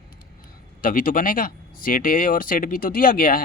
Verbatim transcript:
तभी तो बनेगा। सेट ए और सेट बी तो दिया गया है।